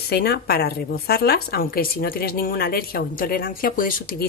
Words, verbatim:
cena para rebozarlas, aunque si no tienes ninguna alergia o intolerancia puedes utilizar